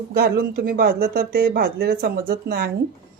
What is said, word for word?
घालून तुम्ही भाजलं तर ते भाजलेलं समजत नाही.